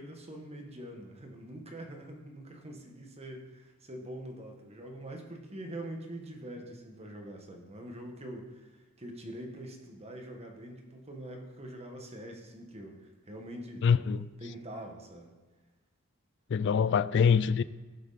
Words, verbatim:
Eu sou mediano, eu nunca, nunca consegui ser, ser bom no Dota. Eu jogo mais porque realmente me diverte assim, pra jogar, sabe? Não é um jogo que eu, que eu tirei pra estudar e jogar bem, tipo quando na época que eu jogava C S, assim, que eu realmente Uhum. tentava, sabe? Pegar uma patente.